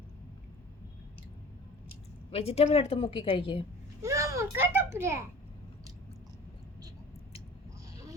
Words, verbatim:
Vegetable എടുത്ത് മുക്കി കഴിക്കേ.